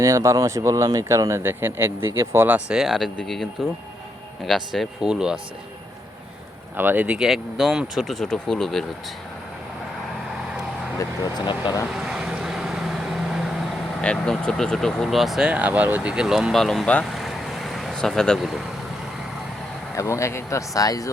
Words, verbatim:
বারো মাসি বললাম এই কারণে, দেখেন একদিকে ফল আছে আরেকদিকে কিন্তু গাছে ফুলও আছে, আবার এদিকে একদম ছোট ছোট ফুলও বের হচ্ছে, দেখতে পাচ্ছেন আপনারা, একদম ছোট ছোট ফুলও আছে, আবার ওইদিকে লম্বা লম্বা সফেদাগুলো, এবং এক একটা সাইজও